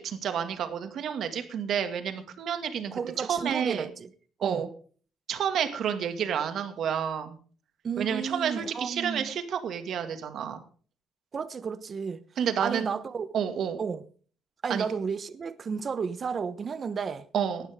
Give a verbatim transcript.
진짜 많이 가거든, 큰형네 집. 근데 왜냐면 큰며느리는 그때 거기가 처음에 중국이네 집. 어 어. 처음에 그런 얘기를 안 한 거야. 왜냐면 처음에 음, 솔직히 싫으면 아, 싫다고 얘기해야 되잖아. 그렇지, 그렇지. 근데 아니, 나는 나도, 어어 어. 아니, 아니 나도 우리 시댁 근처로 이사를 오긴 했는데, 어